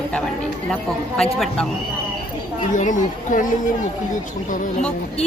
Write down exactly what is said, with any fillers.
కాబట్టి ఇలా పంచి పెడతాము.